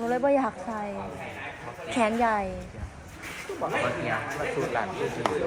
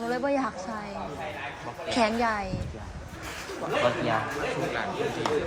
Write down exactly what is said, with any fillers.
หนูเลยไม่อยากใส่แขนใหญ่